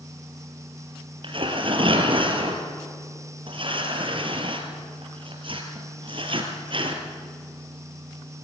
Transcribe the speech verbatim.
(no speech)